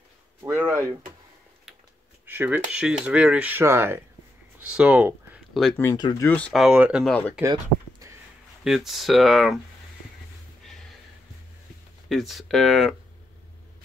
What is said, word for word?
Where are you? She, she's very shy. So, let me introduce our another cat. It's uh, it's a